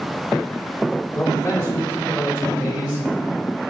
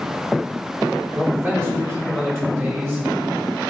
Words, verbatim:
Don't mess with me like an ace.